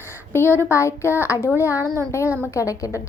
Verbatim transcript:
അപ്പോൾ ഈ ഒരു പായ്ക്ക് അടിപൊളിയാണെന്നുണ്ടെങ്കിൽ നമുക്ക് ഇടയ്ക്കിട്ട്